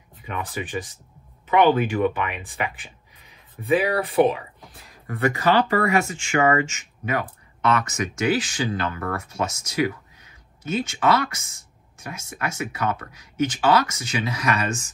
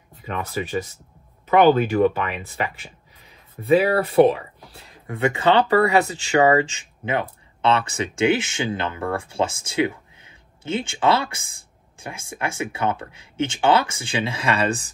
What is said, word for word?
You can also just probably do it by inspection. Therefore, the copper has a charge, no, oxidation number of plus two. Each ox, did I say, I said copper. Each oxygen has